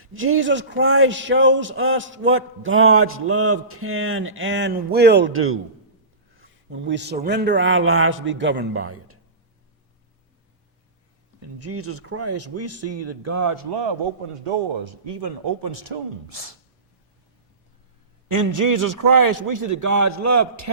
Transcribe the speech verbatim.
Jesus Christ shows us what God's love can and will do when we surrender our lives to be governed by it. In Jesus Christ, we see that God's love opens doors, even opens tombs. In Jesus Christ, we see that God's love